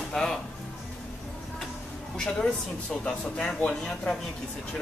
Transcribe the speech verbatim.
Tá, ó. Puxador é simples soltar, só tem a argolinha e a travinha aqui. Você tira